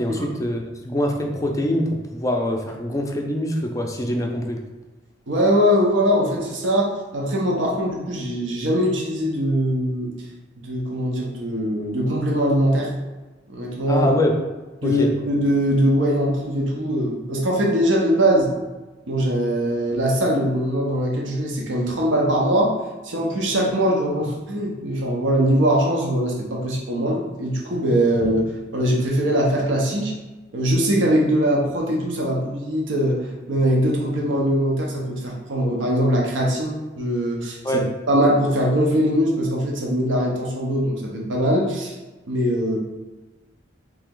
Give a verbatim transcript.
Et ensuite, euh, goinfrer de protéines pour pouvoir euh, faire gonfler des muscles, quoi, si j'ai bien compris. Ouais, ouais, voilà, en fait, c'est ça. Après, moi, par contre, du coup, j'ai j'ai jamais utilisé de, de, comment dire, de, de complément alimentaire. Ah Honnêtement, ouais, ok. de, de, de whey en poudre et tout. euh. Parce qu'en fait, déjà, de base, bon, j'ai la salle bon, moi, dans laquelle je vais, c'est quand même trente balles par mois. Si en plus, chaque mois, je dois... Enfin, voilà, niveau argent, ce- voilà, c'était pas possible pour moi. Et du coup, ben, euh, voilà, j'ai préféré la faire classique. Euh, Je sais qu'avec de la prot et tout, ça va plus vite. euh, Même avec d'autres compléments alimentaires, ça peut te faire prendre, par exemple, la créatine. Je... C'est Ouais. pas mal pour te faire gonfler les muscles parce qu'en fait, ça met de la rétention d'eau, donc ça peut être pas mal. Mais, euh,